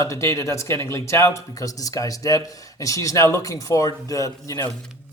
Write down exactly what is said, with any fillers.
the data that's getting leaked out because this guy's dead, and she's now looking for the, you know,